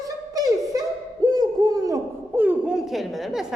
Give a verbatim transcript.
Değilse uygunluk, uygun kelimeler. Mesela